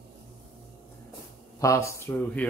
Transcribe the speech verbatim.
pass through here.